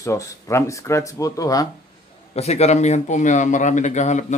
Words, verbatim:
sauce. From scratch po to ha. Kasi karamihan po marami naghahanap ng